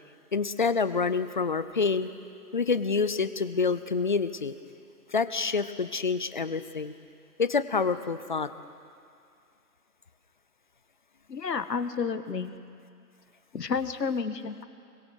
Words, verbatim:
Instead of running from our pain, we could use it to build community. That shift could change everything. It's a powerful thought. Yeah, absolutely. Transformation